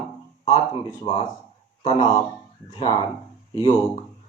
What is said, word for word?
आत्मविश्वास, तनाव, ध्यान, योग,